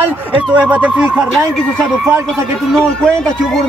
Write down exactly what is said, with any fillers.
Esto es Battlefield Hardline, que se usaron falcos, a que tú no cuentas, chugur.